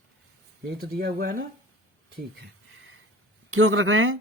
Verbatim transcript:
यही तो दिया हुआ है ना, ठीक है। क्यों रख रहे हैं?